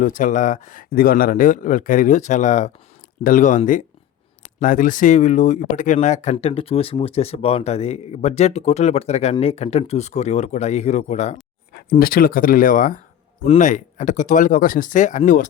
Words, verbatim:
చాలా ఇదిగా ఉన్నారండి. వీళ్ళ కెరీర్ చాలా డల్గా ఉంది. నాకు తెలిసి వీళ్ళు ఇప్పటికైనా కంటెంట్ చూసి మూసి చేస్తే బాగుంటుంది. బడ్జెట్ కోట్లలో పెడతారు కానీ కంటెంట్ చూసుకోరు ఎవరు కూడా. ఈ హీరో కూడా ఇండస్ట్రీలో కథలు లేవా? ఉన్నాయి. అంటే కొత్త వాళ్ళకి అవకాశం ఇస్తే అన్నీ వస్తాయి.